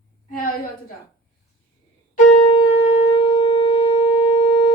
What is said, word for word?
হ্যাঁ ওই হয়তোটা